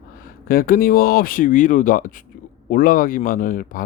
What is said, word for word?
그냥 끊임없이 위로 나, 올라가기만을 바라.